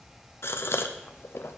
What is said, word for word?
(no speech)